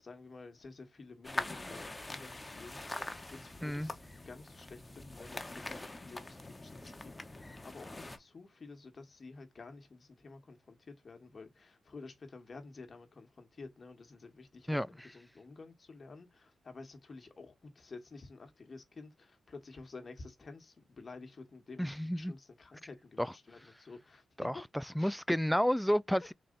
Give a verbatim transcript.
sagen wir mal, sehr, sehr viele Minuten mhm. ganz schlecht finden, weil es gibt, aber auch nicht zu viele, sodass sie halt gar nicht mit diesem Thema konfrontiert werden, weil früher oder später werden sie ja damit konfrontiert, ne? Und das ist sehr wichtig, ja. einen gesunden Umgang zu lernen. Aber es ist natürlich auch gut, dass jetzt nicht so ein achtjähriges Kind plötzlich auf seine Existenz beleidigt wird, indem die schlimmsten Krankheiten gewünscht werden und so. Doch, das muss genau so passieren.